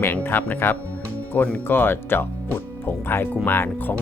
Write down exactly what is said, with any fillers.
แมงทับนะครับก้นก็เจาะอุดผงพายกุมารของ